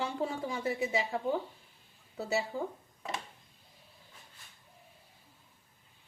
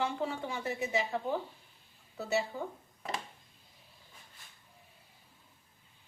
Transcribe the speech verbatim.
সম্পূর্ণ তোমাদেরকে দেখাবো। তো দেখো